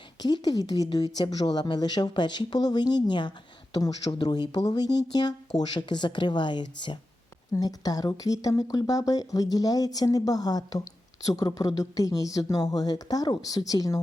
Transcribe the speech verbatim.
Квіти відвідуються бджолами лише в першій половині дня, тому що в другій половині дня кошики закриваються. Нектару квітами кульбаби виділяється небагато. Цукрапродуктивність з одного гектару суцільного